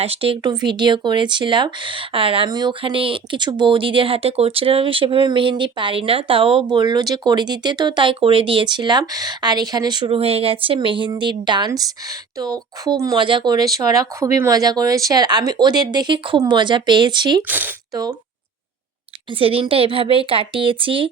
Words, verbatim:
লাস্টে একটু ভিডিও করেছিলাম। আর আমি ওখানে কিছু বৌদিদের হাতে করছিলাম, আমি সেভাবে মেহেন্দি পারি না, তাও বলল যে করে দিতে, তো তাই করে দিয়েছিলাম। আর এখানে শুরু হয়ে গেছে মেহেন্দির ডান্স। তো খুব মজা করেছে ওরা, খুবই মজা করেছে, আর আমি ওদের দেখে খুব মজা পেয়েছি। তো সেদিনটা এভাবেই কাটিয়েছি।